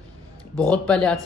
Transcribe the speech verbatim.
बहुत पहले आज